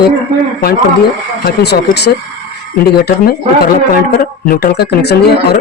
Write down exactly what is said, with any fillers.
एक पॉइंट पर दिया, फाइव पिन सॉकेट से इंडिकेटर में ऊपरला पॉइंट पर न्यूट्रल का कनेक्शन दिया और